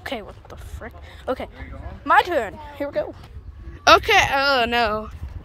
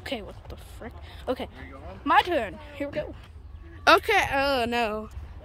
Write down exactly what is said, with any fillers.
Okay, what the frick? Okay, my turn. Here we go. Okay, oh no.